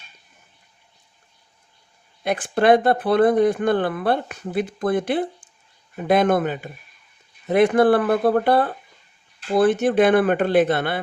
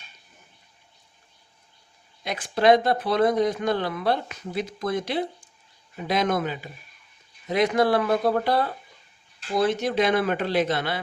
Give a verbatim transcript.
Express the following rational number with positive denominator. Rational number को बेटा positive denominator लेकर आना है।